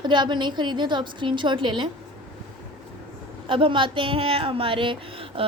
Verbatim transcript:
अगर आपने नहीं ख़रीदे तो आप स्क्रीनशॉट ले लें। अब हम आते हैं हमारे